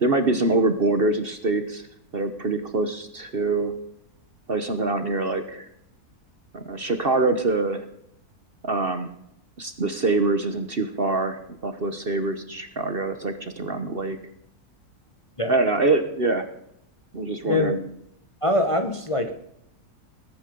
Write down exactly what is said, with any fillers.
there might be some over borders of states that are pretty close to, like something out near like uh, Chicago to um, the Sabres isn't too far. Buffalo Sabres to Chicago, it's like just around the lake. Yeah. I don't know. It, yeah, I'm just wondering. Yeah. I, I'm just like,